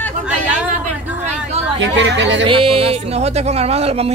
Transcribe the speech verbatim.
Porque allá hay una verdura y todo. ¿Quién quiere que le dé? Nosotros con Armando le vamos